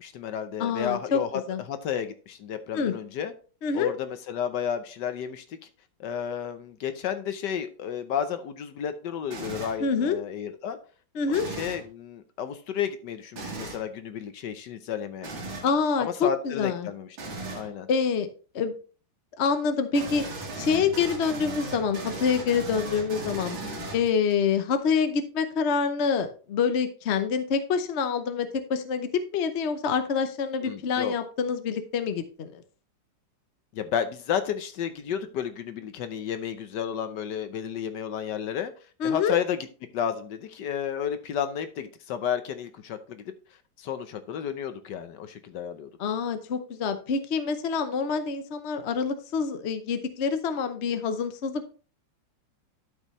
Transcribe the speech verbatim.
Gitmiştim herhâlde A! veya Çok yo Hat güzel. Hatay'a gitmiştim depremden Hıı. önce. Hı hı. Orada mesela bayağı bir şeyler yemiştik. Emm, geçen de şey, eee, bazen ucuz biletler oluyor böyle Hı hı. Ryanair'da. Hı hı. O şeye, ımm, Avusturya'ya gitmeyi düşünmüştüm mesela günübirlik şey şnitzel yemeye. A! Ama Çok saatleri denk güzel. gelmemişti. Aynen. Eee, eb anladım. Peki şeye geri döndüğümüz zaman, Hatay'a geri döndüğümüz zaman, eee, Hatay'a gitme kararını böyle kendin tek başına aldın ve tek başına gidip mi yedin yoksa arkadaşlarınla bir Hımm, plan yok. yaptınız, birlikte mi gittiniz? Ya, ben biz zaten, işte, gidiyorduk böyle günübirlik, hani, yemeği güzel olan, böyle, belirli yemeği olan yerlere. Hı E, hı. Hatay'a da gitmek lazım dedik. Eee, öyle planlayıp da gittik. Sabah erken ilk uçakla gidip son uçakla da dönüyorduk yani. O şekilde ayarlıyorduk. A! Çok güzel. Peki mesela normalde insanlar aralıksız, eee, yedikleri zaman bir hazımsızlık